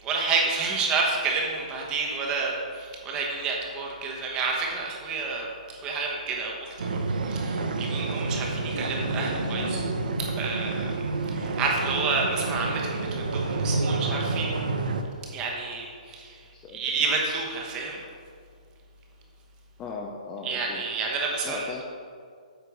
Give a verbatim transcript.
ولا حاجه، فاهم؟ مش عارف اكلمهم بعدين ولا ولا هيكون لي اعتبار كده، فاهم؟ يعني على فكره اخويا اخويا حاجه من كده، او اختي برضه بيقولوا ان هم مش عارفين يكلموا الاهل كويس. آه عارف اللي هو مثلا عمتهم بتودهم بس هم مش عارفين يعني يبادلوها، فاهم؟ اه اه يعني يعني انا لا مثلا فاهم